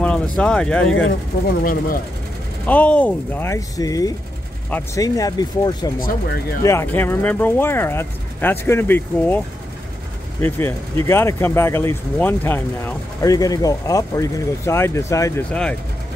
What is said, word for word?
One on the side, yeah. You got. We're going to run them up. Oh, I see. I've seen that before somewhere. Somewhere, yeah. Yeah, I can't remember where. That's that's going to be cool. If you you got to come back at least one time now. Are you going to go up, or are you going to go side to side to side?